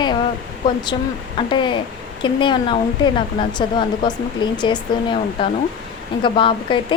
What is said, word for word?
కొంచెం అంటే కింద ఏమన్నా ఉంటే నాకు నచ్చదు, అందుకోసం క్లీన్ చేస్తూనే ఉంటాను. ఇంకా బాబుకైతే